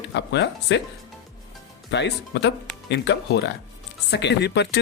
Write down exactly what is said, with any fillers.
आपको यहाँ से प्राइस मतलब इनकम हो रहा है। Second, repurchase